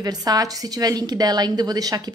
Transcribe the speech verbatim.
Versátil. Se tiver link dela ainda, eu vou deixar aqui